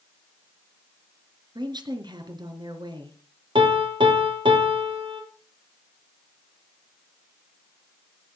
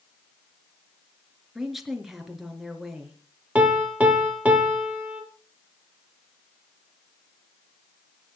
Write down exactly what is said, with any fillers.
Strange thing happened on their way.